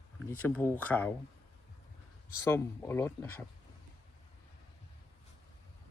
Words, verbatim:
อันนี้ชมพูขาวส้มโอรสนะครับ